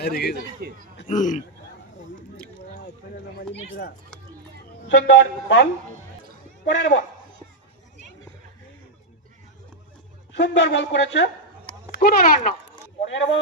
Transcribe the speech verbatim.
সুন্দর বল, পরের বল, সুন্দর বল করেছে, কোন রান না। পরের বল